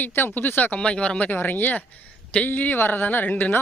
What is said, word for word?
தான் புதுசாக கம்மாய்க்கு வர மாதிரி வர்றீங்க. டெய்லி வர்றதானா ரெண்டு நாள்